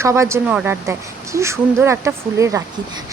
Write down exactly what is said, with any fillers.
সবার জন্য অর্ডার দেয়। কি সুন্দর একটা ফুলের রাখি।